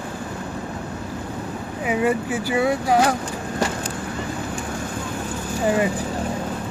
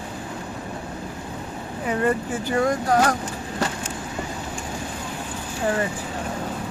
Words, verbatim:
Evet, geçiyoruz daha. Evet.